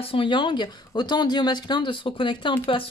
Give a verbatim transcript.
son yang, autant on dit au masculin de se reconnecter un peu à son